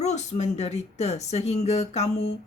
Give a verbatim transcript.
terus menderita sehingga kamu